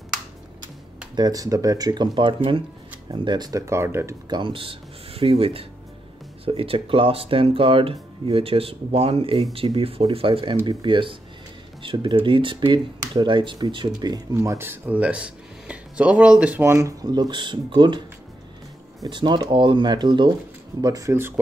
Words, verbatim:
That's the battery compartment, and that's the card that it comes free with. So it's a class ten card, U H S one, eight G B, forty-five megabits per second should be the read speed. The write speed should be much less. So overall this one looks good. It's not all metal though, but feels quite